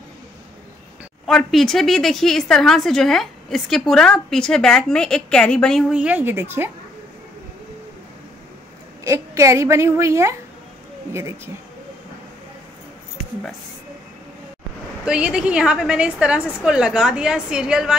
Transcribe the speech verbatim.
और पीछे भी देखिए इस तरह से जो है इसके पूरा पीछे बैक में एक कैरी बनी हुई है। ये देखिए एक कैरी बनी हुई है, ये देखिए बस। तो ये देखिए यहाँ पे मैंने इस तरह से इसको लगा दिया है सीरियल वाइज।